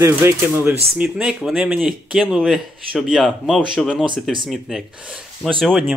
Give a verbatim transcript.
Викинули в смітник, вони мені кинули, щоб я мав що виносити в смітник. Ну, сьогодні